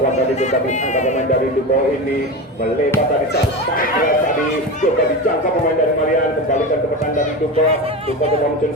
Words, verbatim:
Tadi coba disangka pemain dari Duko ini melebar dari satu tadi coba dijangka pemain dari Marian, kembalikan ke pesan dari Duko. Duko